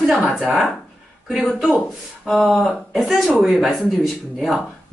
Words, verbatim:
쓰자마자. 그리고 또 어, 에센셜 오일 말씀드리고 싶은데요.